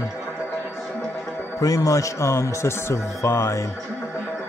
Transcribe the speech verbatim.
pretty much um just survive.